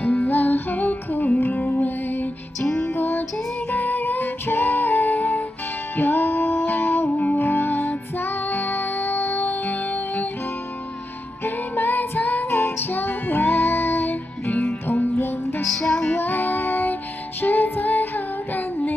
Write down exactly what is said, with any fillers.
然后枯萎。经过几个圆圈，有我在。你埋藏的蔷薇，你动人的香味，是最好的你。